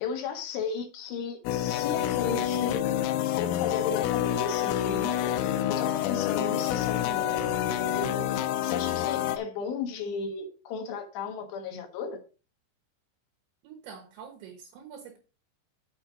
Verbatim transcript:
eu já sei que se a igreja for fazer o levantamento assim, eu tô pensando sinceramente, você acha que é bom de contratar uma planejadora? Então, talvez, como você